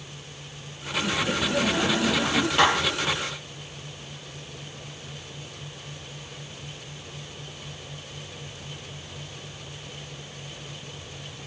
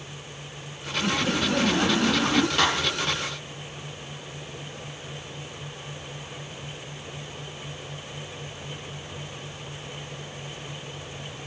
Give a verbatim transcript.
(no speech)